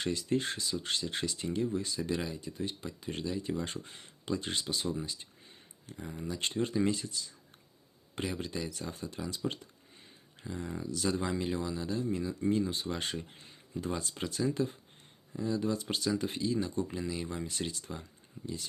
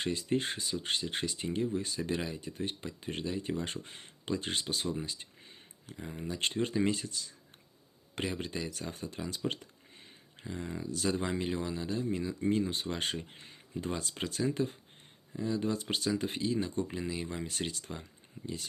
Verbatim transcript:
шесть тысяч шестьсот шестьдесят шесть тенге вы собираете, то есть подтверждаете вашу платежеспособность. На четвертый месяц приобретается автотранспорт за два миллиона, да, минус ваши двадцать процентов, двадцать процентов и накопленные вами средства. Если